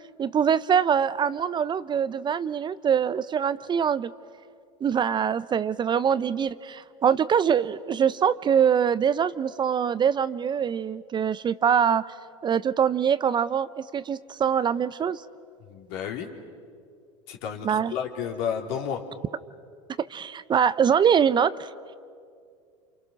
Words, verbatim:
Il pouvait faire, heu, un monologue, heu, de vingt minutes, heu, sur un triangle. Bah, c'est c'est vraiment débile. En tout cas, je je sens que déjà, je me sens déjà mieux et que je suis pas, heu, tout ennuyée comme avant. Est-ce que tu te sens la même chose? Ben oui, si tu as une autre Bah blague, heu, bah, donne-moi. bah, j'en ai une autre.